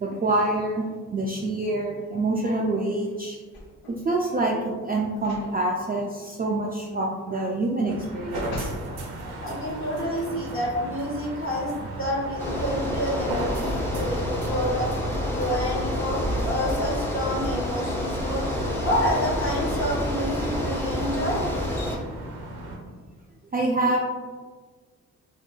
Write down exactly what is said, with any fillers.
The choir, the sheer emotional rage. It feels like it encompasses so much of the human experience. I can totally see that music has that incredible energy to it for the to evoke uh, such strong emotions. So, what other kinds of music do you enjoy? I have